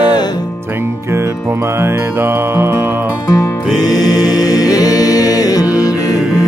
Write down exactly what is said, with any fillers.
tenker på meg da. Vil